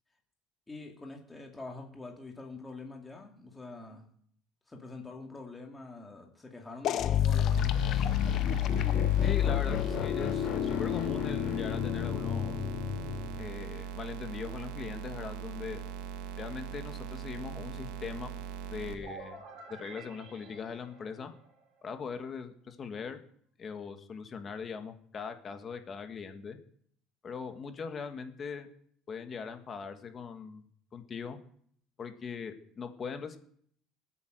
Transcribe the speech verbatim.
¿Y con este trabajo actual tuviste algún problema ya? O sea, ¿se presentó algún problema? ¿Se quejaron de vos o algo así? Sí, la verdad que sí, es es súper común el llegar a tener algunos eh, malentendidos con los clientes, ¿verdad? Donde realmente nosotros seguimos un sistema de, de reglas según las políticas de la empresa para poder re- resolver eh, o solucionar, digamos, cada caso de cada cliente. Pero muchos realmente pueden llegar a enfadarse con, contigo porque no pueden